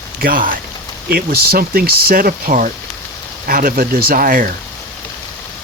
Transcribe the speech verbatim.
God. It was something set apart out of a desire